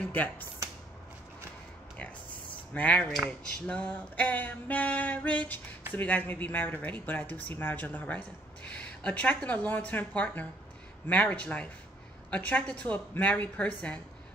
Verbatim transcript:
depths. Yes. Marriage, love, and marriage. Some of you guys may be married already, but I do see marriage on the horizon. Attracting a long-term partner. Marriage life. Attracted to a married person.